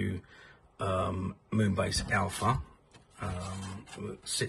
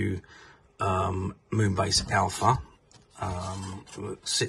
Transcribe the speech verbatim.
um, Moonbase Alpha. Um,